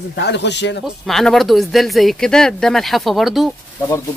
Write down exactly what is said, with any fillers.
تعالي خش هنا. بص معانا برضو اسدال زي كده، ده ملحفه برضو، ده برضو